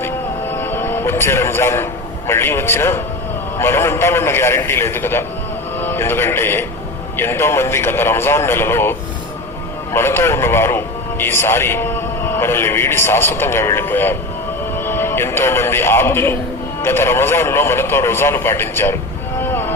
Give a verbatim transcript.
వచ్చే రంజాన్ మళ్ళీ వచ్చినా మనం ఉంటామన్న గ్యారంటీ లేదు కదా. ఎందుకంటే ఎంతో మంది గత రంజాన్ నెలలో మనతో ఉన్నవారు ఈసారి మనల్ని వీడి శాశ్వతంగా వెళ్లిపోయారు. ఎంతో మంది ఆప్తులు గత రంజాన్ లో మనతో రోజాలు పాటించారు.